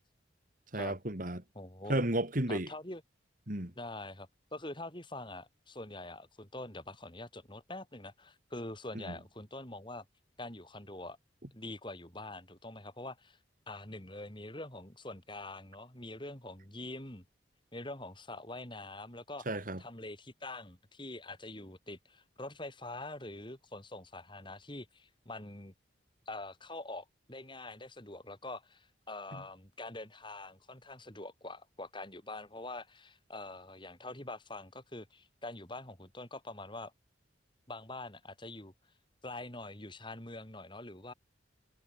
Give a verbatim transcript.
ใช่ครับคุณบาสโอ้เพิ่มงบขึ้นไปอีกครับเท่าที่อืมได้ครับก็คือเท่าที่ฟังอ่ะส่วนใหญ่อ่ะคุณต้นเดี๋ยวบัสขออนุญาตจดโน้ตแป๊บหนึ่งนะคือส่วนใหญ่อืมอะคุณต้นมองว่าการอยู่คอนโดอะดีกว่าอยู่บ้านถูกต้องไหมครับเพราะว่าอ่าหนึ่งเลยมีเรื่องของส่วนกลางเนาะมีเรื่องของยิมมีเรื่องของสระว่ายน้ำแล้วก็ใช่ครับทำเลที่ตั้งที่อาจจะอยู่ติดรถไฟฟ้าหรือขนส่งสาธารณะที่มันเอ่อเข้าออกได้ง่ายได้สะดวกแล้วก็ เอ่อการเดินทางค่อนข้างสะดวกกว่ากว่าการอยู่บ้านเพราะว่าเอ่ออย่างเท่าที่บาสฟังก็คือการอยู่บ้านของคุณต้นก็ประมาณว่าบางบ้านอ่ะอาจจะอยู่ไกลหน่อยอยู่ชานเมืองหน่อยเนาะหรือว่า